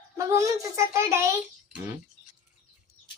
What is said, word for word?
Mag-umun sa Saturday. Hmm?